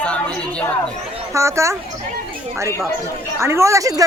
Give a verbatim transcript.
हा का? अरे बापरे. आणि रोज अशीच